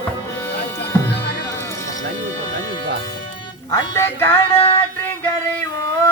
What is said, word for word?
அந்த காணாற்றின் கரை